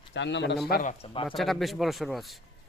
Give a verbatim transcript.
চার নাম্বার বাচ্চাটা বেশ বড় সরো আছে।